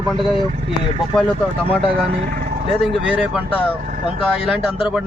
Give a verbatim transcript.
పంటగా ఈ బొప్పాయిలతో టమాటా కానీ లేదా ఇంక వేరే పంట వంకాయ ఇలాంటి అంతర పంట